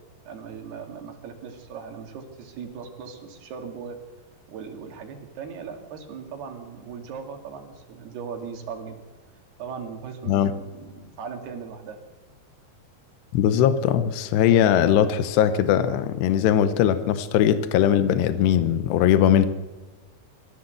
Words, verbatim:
انا ما ما اختلفناش الصراحه، لما شفت سي بلس بلس والسي شارب والحاجات الثانيه، لا بايثون طبعا والجافا طبعا، بس الجافا دي صعبه جدا طبعا، بايثون اه في عالم تاني لوحدها. بالظبط. اه بس هي اللي هو تحسها كده، يعني زي ما قلت لك نفس طريقة كلام البني آدمين، قريبة منه.